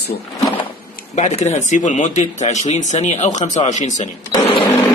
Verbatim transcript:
بعد كده هنسيبه لمدة عشرين ثانية أو خمسة وعشرين ثانية.